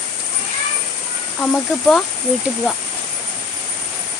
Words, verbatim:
നമുക്കിപ്പോൾ വീട്ടിൽ പോവാം.